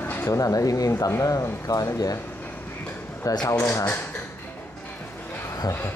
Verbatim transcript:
Chỗ nào nó yên yên tĩnh đó, coi nó vậy. Ra sau luôn hả?